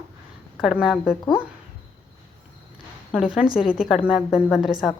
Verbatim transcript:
ಕಡಿಮೆ ಆಗಬೇಕು ನೋಡಿ ಫ್ರೆಂಡ್ಸ್. ಈ ರೀತಿ ಕಡಿಮೆ ಆಗಿ ಬೆಂದು ಬಂದರೆ ಸಾಕು.